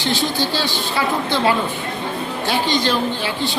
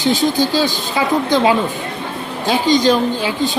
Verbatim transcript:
শিশু থেকে ষাট ঊর্ধ্বে মানুষ একই একই